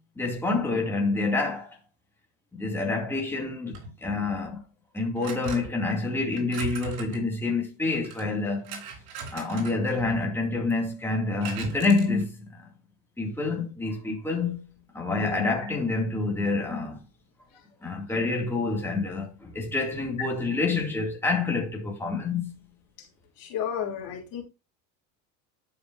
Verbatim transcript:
They respond to it and they adapt. This adaptation uh, in boredom, it can isolate individuals within the same space, while uh, uh, on the other hand, attentiveness can uh, reconnect this uh, people, these people, uh, via adapting them to their uh, uh, career goals and uh, strengthening both relationships and collective performance. Sure, I think